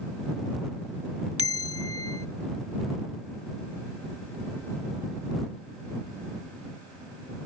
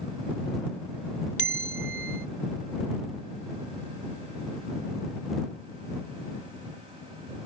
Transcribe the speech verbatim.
(no speech)